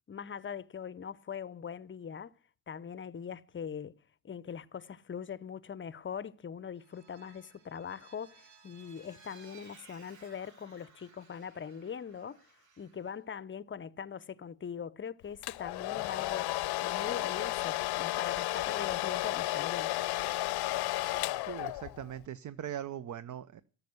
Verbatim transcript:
más allá de que hoy no fue un buen día, también hay días que, en que las cosas fluyen mucho mejor y que uno disfruta más de su trabajo, y es también emocionante ver cómo los chicos van aprendiendo y que van también conectándose contigo. Creo que eso también es algo muy valioso, como para rescatar de los días buenos también. Sí, exactamente. Siempre hay algo bueno.